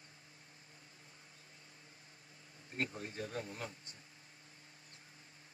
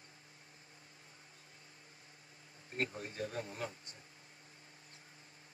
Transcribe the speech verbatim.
হয়ে যাবে মনে হচ্ছে।